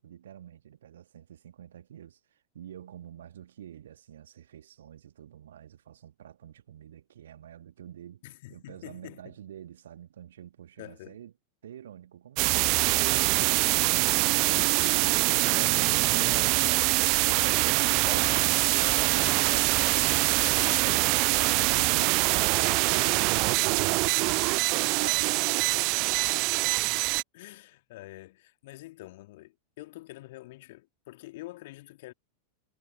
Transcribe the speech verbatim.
Literalmente, ele pesa cento e cinquenta quilos. E eu como mais do que ele, assim, as refeições e tudo mais. Eu faço um pratão de comida que é maior do que o dele. E eu peso a metade dele, sabe? Então, tipo, chega a ser, ser irônico. Como Ah, é. Mas então, mano, eu tô querendo realmente. Porque eu acredito que